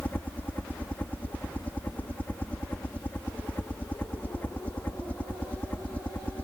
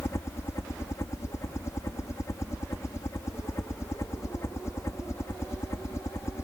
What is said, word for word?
(no speech)